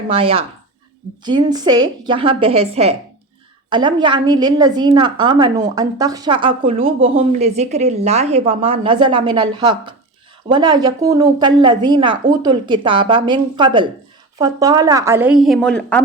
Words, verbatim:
माया जिनसे यहाँ बहस है। अलम यानी लिल्लज़ीना आमनू अन तख़शअ क़ुलूबुहुम लिज़िक्रिल्लाहि वमा नज़ला मिनल हक़ वला यकूनू कल्लज़ीना ऊतुल किताबा मिन क़ब्ल फ़ताला अलैहिमुल